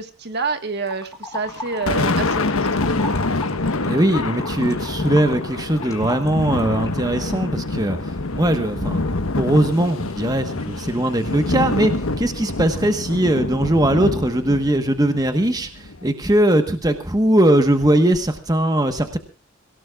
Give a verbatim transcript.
ce qu'il a et euh, je trouve ça assez, euh, assez... Et oui, mais tu, tu soulèves quelque chose de vraiment euh, intéressant parce que, ouais, je, enfin, heureusement, je dirais, c'est loin d'être le cas, mais qu'est-ce qui se passerait si euh, d'un jour à l'autre, je, je devenais riche et que euh, tout à coup, euh, je voyais certains, euh, certaines